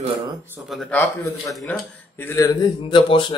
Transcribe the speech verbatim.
வரும். ஸோ இப்போ அந்த டாப் வியூ வந்து பார்த்தீங்கன்னா இதுல இருந்து இந்த போர்ஷன்